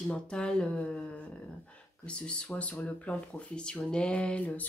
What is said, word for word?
sentimentale, euh, que ce soit sur le plan professionnel,